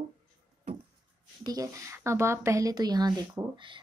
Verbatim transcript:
ठीक है। अब आप पहले तो यहाँ देखो,